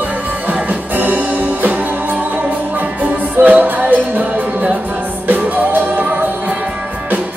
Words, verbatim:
Ang puso ay may lakas.